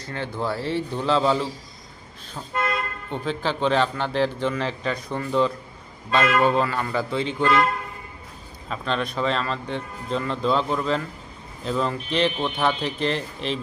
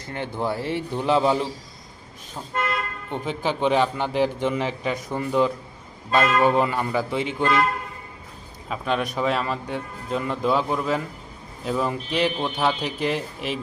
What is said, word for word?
মেশিনের ধোঁয়া, এই ধুলা বালু উপেক্ষা করে আপনাদের জন্য একটা সুন্দর বাসভবন আমরা তৈরি করি। আপনারা সবাই আমাদের জন্য দোয়া করবেন এবং কে কোথা থেকে এই